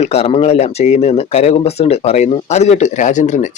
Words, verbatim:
കർമ്മങ്ങളെല്ലാം ചെയ്യുന്നതെന്ന് കരയോഗം പ്രസിഡന്റ് പറയുന്നു. അത് കേട്ട് രാജേന്ദ്രന്